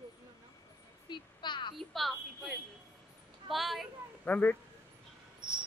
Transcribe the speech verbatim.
Pipa. Pipa. Pipa is this. Bye. Ma'am, wait.